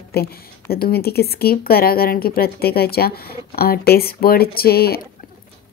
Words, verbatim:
लागते. तर तुम्ही ती स्किप करा, कारण की प्रत्येकाच्या टेस्ट बर्डचे